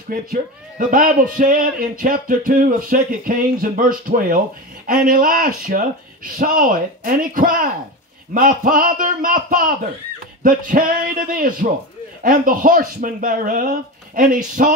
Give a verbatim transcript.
Scripture. The Bible said in chapter two of Second Kings and verse twelve, and Elisha saw it, and he cried, my father, my father, the chariot of Israel, and the horsemen thereof. And he saw